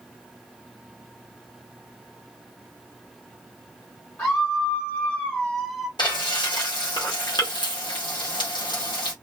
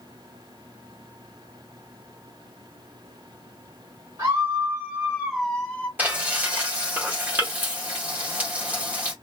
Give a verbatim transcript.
(no speech)